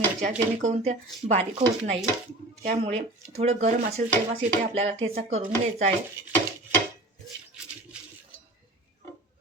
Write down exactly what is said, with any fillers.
मिरच्या, जेणेकरून त्या बारीक होत नाही. त्यामुळे थोडं गरम असेल तेव्हाच इथे आपल्याला ठेचा करून घ्यायचा आहे.